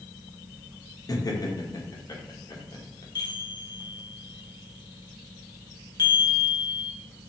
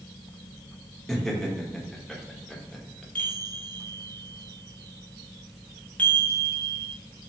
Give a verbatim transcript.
(no speech)